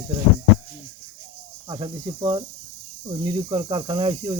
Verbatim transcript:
আশা কিছুর পর ওই নিরুক্ষর কারখানা আসছি।